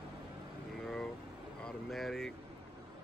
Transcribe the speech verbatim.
You know, automatic.